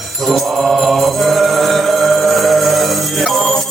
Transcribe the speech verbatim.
Amen.